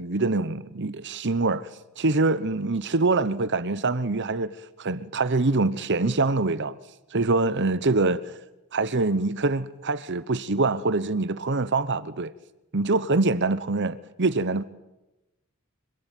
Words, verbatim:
鱼的那种腥味儿。其实，嗯，你吃多了，你会感觉三文鱼还是很，它是一种甜香的味道。所以说，嗯，这个还是你可能开始不习惯，或者是你的烹饪方法不对，你就很简单的烹饪，越简单的